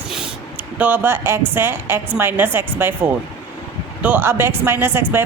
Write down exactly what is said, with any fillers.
तो अब x है x minus x by four, तो अब x माइनस एक्स बाई